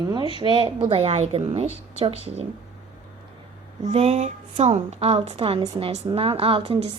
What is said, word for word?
ve bu da yaygınmış. Çok şirin. Ve son altı tanesinin arasından altıncısı